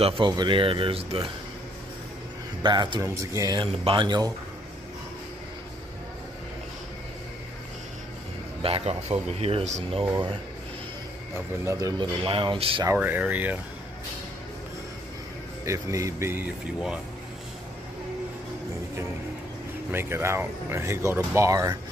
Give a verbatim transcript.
Stuff over there. There's the bathrooms again, the baño. Back off over here is the door of another little lounge shower area, if need be, if you want. And you can make it out. And here go the bar.